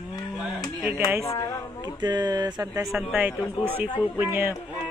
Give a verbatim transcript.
Hmm, okay guys, kita santai-santai tunggu Sifu punya